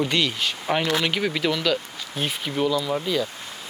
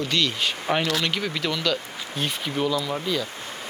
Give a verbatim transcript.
O değil. Aynı onun gibi bir de onda Yif gibi olan vardı ya.